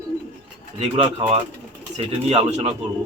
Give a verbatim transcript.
Regular খাওয়া সেটা নিয়ে আলোচনা করব।